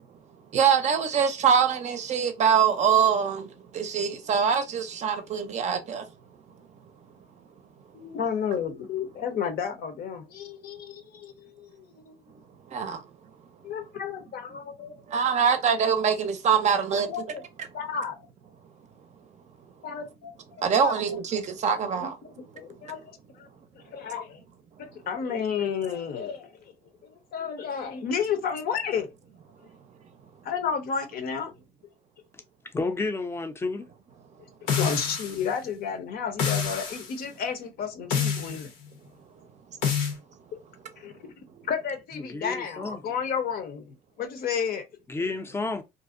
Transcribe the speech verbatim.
Yeah, they was just trolling and shit about um the shit. So I was just trying to put it out there. No, no, that's my dog. Damn. Yeah. I don't know. I thought they were making it something out of nothing. Oh, that wasn't even shit to talk about. I mean, give you some weed. I don't drink it now. Go get him one, Tootie. Oh, shit, I just got in the house. He, gotta go to, he just asked me for some juice one day. Cut that T V Give down. Go in your room. What you said? Give him some.